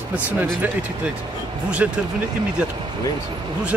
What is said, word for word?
Monsieur le député, vous intervenez immédiatement. Vous